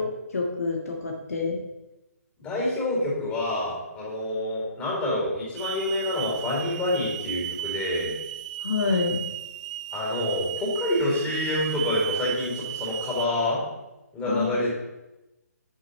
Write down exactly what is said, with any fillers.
曲とかって。代表曲は、あの、なんだろう、一番有名なのはファニーバニーっていう曲で、はい。あの、ポカリの シーエム とかでも最近ちょっとそのカバーが流れ